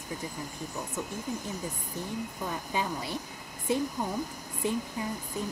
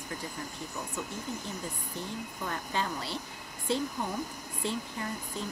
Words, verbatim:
for different people. So even in the same family, same home, same parents, same